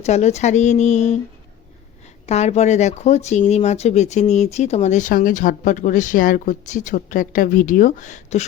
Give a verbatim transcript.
চলো ছাড়িয়ে নিই। তারপরে দেখো চিংড়ি মাছও বেছে নিয়েছি, তোমাদের সঙ্গে ঝটপট করে শেয়ার করছি ছোট্ট একটা ভিডিও। তো